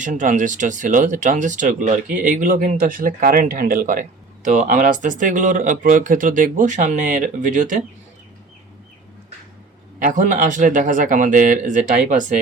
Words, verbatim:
Transistor ছিল, যে ট্রানজিস্টরগুলো আর কি, এইগুলো কিন্তু আসলে কারেন্ট হ্যান্ডেল করে। তো আমরা আস্তে আস্তে এগুলোর প্রয়োগ ক্ষেত্র দেখব সামনের ভিডিওতে। এখন আসলে দেখা যাক আমাদের যে টাইপ আছে